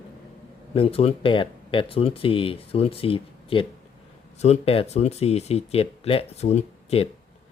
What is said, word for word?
หนึ่งศูนย์แปด แปดศูนย์สี่ ศูนย์สี่เจ็ด ศูนย์แปด ศูนย์สี่ สี่เจ็ดและศูนย์เจ็ด